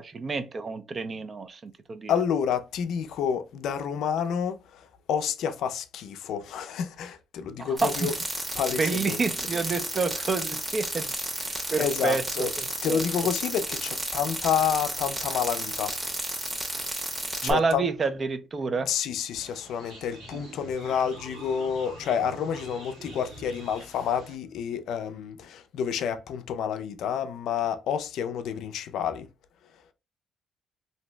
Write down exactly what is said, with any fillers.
facilmente con un trenino, ho sentito dire. Allora, ti dico da romano, Ostia fa schifo. Te lo dico proprio bellissimo, detto così. Esatto. Te lo dico così perché c'è tanta, tanta malavita. Malavita tan... addirittura? Sì, sì, sì, assolutamente. È il punto nevralgico. Cioè, a Roma ci sono molti quartieri malfamati e um, dove c'è appunto malavita, ma Ostia è uno dei principali.